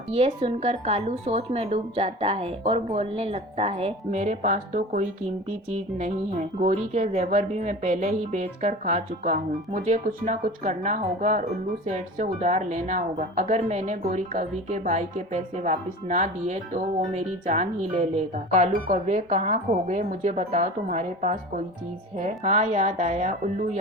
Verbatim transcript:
ये सुनकर कालू सोच में डूब जाता है और बोलने लगता है, मेरे पास तो कोई कीमती चीज नहीं है। गौरी के जेवर भी मैं पहले ही बेचकर खा चुका हूँ। मुझे कुछ ना कुछ करना होगा और उल्लू सेठ से उधार लेना होगा। अगर मैंने गौरी कौवे के भाई के पैसे वापस ना दिए तो वो मेरी जान ही ले लेगा। कालू कौवे कहाँ खो गए? मुझे बताओ, तुम्हारे पास कोई चीज है? हाँ, याद आया, उल्लू